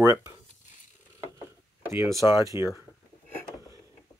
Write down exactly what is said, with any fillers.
grip the inside here.